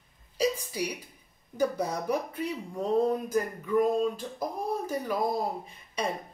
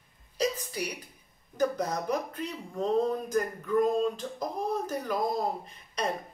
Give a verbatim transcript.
Instead, the baobab tree moaned and groaned all day long, and